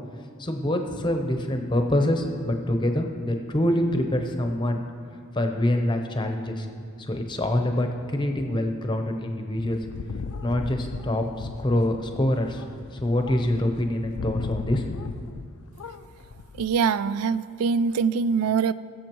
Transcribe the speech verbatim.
So both serve different purposes, but together they truly prepare someone for real life challenges. So it's all about creating well grounded individuals, not just top scro- scorers. So, what is your opinion and thoughts on this? Yeah, I have been thinking more